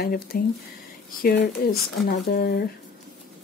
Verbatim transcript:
kind of thing. Here is another